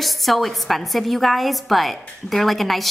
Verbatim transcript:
so expensive, you guys, but they're like a nice